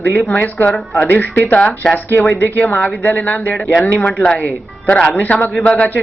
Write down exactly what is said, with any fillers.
दिलीप म्हैसकर अधिष्ठिता शासकीय वैद्यकीय महाविद्यालय नांदेड यांनी म्हटलं आहे. तर अग्निशामक विभागाचे